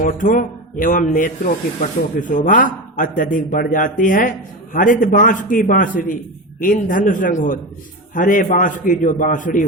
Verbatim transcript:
होठों एवं नेत्रों की पटों की शोभा अत्यधिक बढ़ जाती है। हरित बांस की बांसुरी इन धनुष रंग होती, हरे बांस की जो बांसुरी